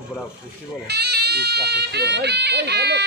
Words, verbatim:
बड़ा खुशी वाला इसका खुशी